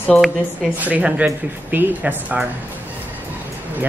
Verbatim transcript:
So this is three hundred fifty S R.